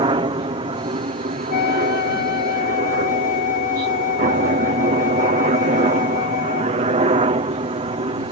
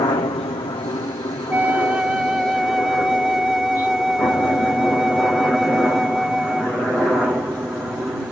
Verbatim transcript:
(no speech)